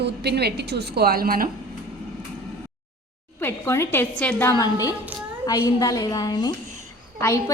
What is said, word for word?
Tooth pin పెట్టి చూసుకోవాలి మనం. పెట్టుకొని టెస్ట్ చేద్దామండి అయిందా లేదా అని. అయిపోయి